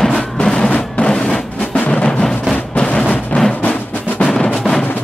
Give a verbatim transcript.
(no speech)